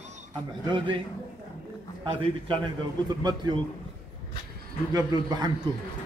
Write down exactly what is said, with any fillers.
عم حدودي هذه دكانة إذا قلت متيو يقبلوا ذبحنكم